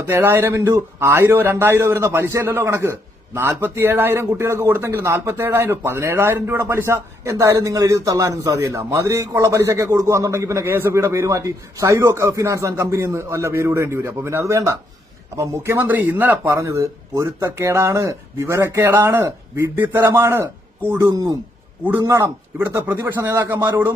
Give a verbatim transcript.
ഏഴായിരം ഇൻറ്റു ആയിരോ രണ്ടായിരോ വരുന്ന പലിശയല്ലല്ലോ കണക്ക്. നാൽപ്പത്തി ഏഴായിരം കുട്ടികൾക്ക് കൊടുത്തെങ്കിൽ നാൽപ്പത്തി ഏഴായിരം പതിനേഴായിരം രൂപയുടെ പലിശ എന്തായാലും നിങ്ങൾ എഴുതി തള്ളാനൊന്നും സാധ്യമല്ല. മാതിരിക്കുള്ള പലിശയൊക്കെ കൊടുക്കുകയെന്നുണ്ടെങ്കിൽ പിന്നെ കെ എസ് എഫ് ബിയുടെ പേര് മാറ്റി ഷൈറോ ഫിനാൻസ് ആൻഡ് കമ്പനി എന്ന് വല്ല പേരിടേണ്ടി വരും. അപ്പൊ പിന്നെ അത് വേണ്ട. അപ്പൊ മുഖ്യമന്ത്രി ഇന്നലെ പറഞ്ഞത് പൊരുത്തക്കേടാണ്, വിവരക്കേടാണ്, വിഡ്ഢിത്തരമാണ്. കുടുങ്ങും, കുടുങ്ങണം. ഇവിടുത്തെ പ്രതിപക്ഷ നേതാക്കന്മാരോടും